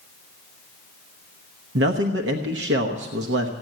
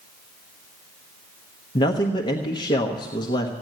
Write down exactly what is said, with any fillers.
Nothing but empty shelves was left.